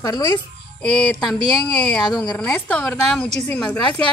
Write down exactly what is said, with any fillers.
Juan Luis, eh, también eh, a don Ernesto, ¿verdad? Muchísimas gracias.